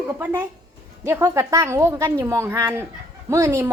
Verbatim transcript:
ก็ปันได้เดี๋ยวเขาก็ตั้งวงกันอยู่มองหันมื้อนี้